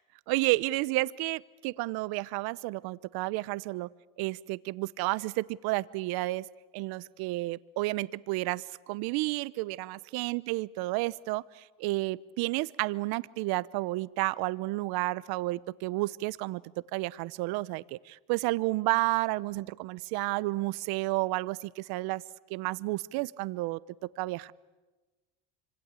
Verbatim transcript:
Oye, y decías que que cuando viajabas solo, cuando tocaba viajar solo, este, que buscabas este tipo de actividades en los que obviamente pudieras convivir, que hubiera más gente y todo esto, eh, ¿tienes alguna actividad favorita o algún lugar favorito que busques cuando te toca viajar solo? O sea, de que, pues, algún bar, algún centro comercial, un museo o algo así que sean las que más busques cuando te toca viajar.